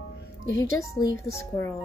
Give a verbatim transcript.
If you just leave the squirrel